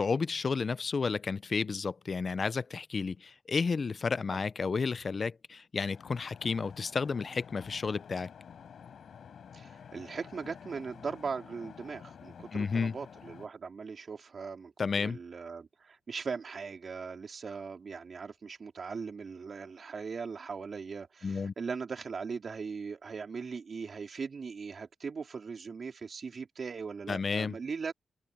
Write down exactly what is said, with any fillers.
صعوبة الشغل نفسه والّا كانت في إيه بالضبط؟ يعني أنا عايزك تحكي لي إيه اللي فرق معاك أو إيه اللي خلّاك يعني تكون حكيم أو تستخدم الحكمة في الشغل بتاعك؟ الحكمة جات من الضرب على الدماغ، من كتر اهم، الضربات اللي الواحد عمّال يشوفها، من كتر تمام، ال مش فاهم حاجة، لسه يعني عارف مش متعلّم ال الحياة اللي حواليّا، تمام، اللي أنا داخل عليه ده هي هيعمل لي إيه، هيفيدني إيه، هاكتبه في الresume في الCV بتاعي والّا لأ، ما تمام، ليه لازمة